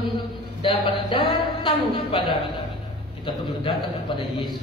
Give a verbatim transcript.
dapat datang kepada kita perlu datang kepada Yesus.